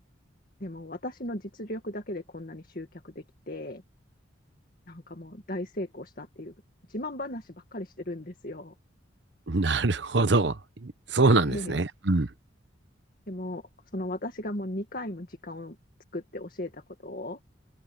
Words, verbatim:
でも私の実力だけでこんなに集客できて、なんかもう大成功したっていう自慢話ばっかりしてるんですよ。なるほど。そうなんですね。で、うん。でも、その私がもうにかいも時間を作って教えたことを、